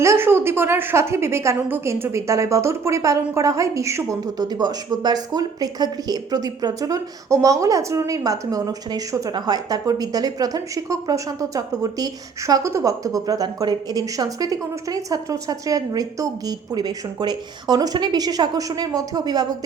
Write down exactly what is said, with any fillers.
উল্লাস ও উদ্দীপনার সাথে বিবেকানন্দ কেন্দ্রীয় বিদ্যালয় বদরপুরে পালন করা হয় বিশ্ব বন্ধুত্ব দিবস। বুধবার স্কুল প্রেক্ষাগৃহে প্রদীপ প্রজ্বলন ও মঙ্গল আচরণের মাধ্যমে অনুষ্ঠানের সূচনা হয়। তারপর বিদ্যালয় প্রধান শিক্ষক প্রশান্ত চক্রবর্তী স্বাগত বক্তব্য প্রদান করেন। এদিন সাংস্কৃতিক অনুষ্ঠানে ছাত্রছাত্রীরা নৃত্য গীত পরিবেশন করে। অনুষ্ঠানে বিশেষ আকর্ষণের মধ্যে অভিভাবকদের